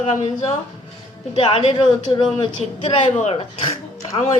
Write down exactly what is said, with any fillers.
가면서 그때 아래로 들어오면 잭 드라이버가 탁 방어